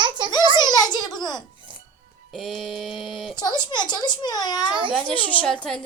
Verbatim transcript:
Neresi eğlenceli bunun? Ee, çalışmıyor çalışmıyor ya. Çalışmıyor. Bence şu şalterleri